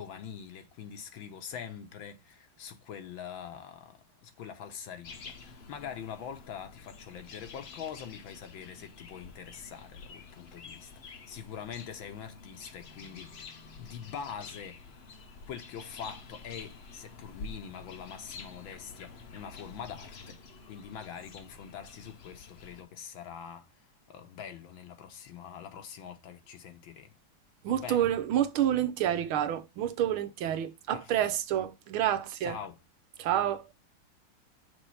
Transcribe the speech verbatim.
giovanile, quindi scrivo sempre su quella, su quella falsariga. Magari una volta ti faccio leggere qualcosa, mi fai sapere se ti può interessare da quel punto di vista. Sicuramente sei un artista e quindi di base quel che ho fatto è, seppur minima, con la massima modestia, una forma d'arte, quindi magari confrontarsi su questo credo che sarà uh, bello nella prossima, la prossima volta che ci sentiremo. Va Molto, bene? vole- molto volentieri, caro, molto volentieri. A Perfetto. presto, grazie. Ciao. Ciao.